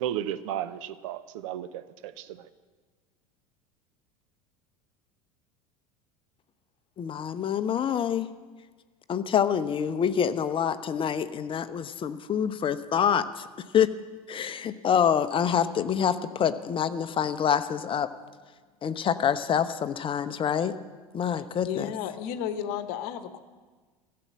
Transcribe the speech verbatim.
filled with my initial thoughts, and I look at the text tonight. My, my, my. I'm telling you, we're getting a lot tonight, and that was some food for thought. oh, I have to. We have to put magnifying glasses up and check ourselves sometimes, right? My goodness. Yeah, you know, Yolanda, I have a